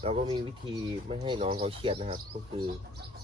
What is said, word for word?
เราก็มีวิธีไม่ให้น้องเขาเครียดนะครับก็คือ